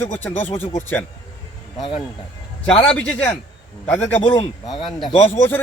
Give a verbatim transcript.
করছেন দশ বছর করছেন বাগানটা যারা বিচেছেন তাদেরকে বলুন বাগান দশ বছর